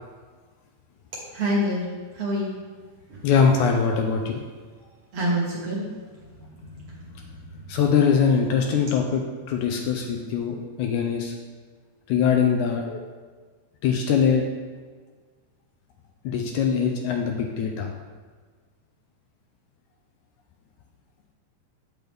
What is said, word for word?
Hi there, how are you? Yeah, I'm fine. What about you? I'm also good. So there is an interesting topic to discuss with you again is regarding the digital age, digital age and the big data.